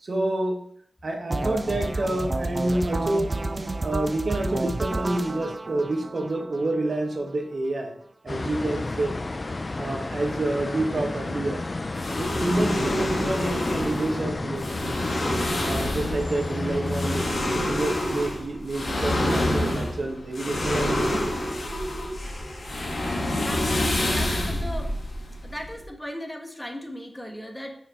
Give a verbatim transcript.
So I, I thought that, uh, and also uh, we can also discuss on just uh, risk of the over reliance of the A I, as you can say, uh, as uh, we talk earlier. So in the future, we are getting a replace of humanity, uh, just like that, relying on means of natural navigation and Yeah, that is what the that is the point that I was trying to make earlier, that